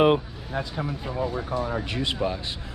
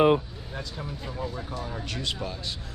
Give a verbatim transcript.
That's coming from what we're calling our juice box.